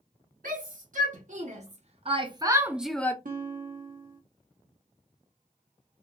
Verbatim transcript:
Mister Penis, I found you a...